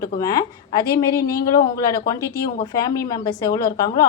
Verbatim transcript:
கொடுக்குவேன். அதேமாரி நீங்களும் உங்களோட குவான்டிட்டி உங்கள் ஃபேமிலி மெம்பர்ஸ் எவ்வளோ இருக்காங்களோ